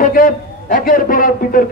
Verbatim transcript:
থেকে একের পর এক বিতর্ক